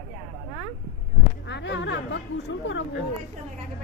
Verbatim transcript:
Hah? Ada orang bagus pun orang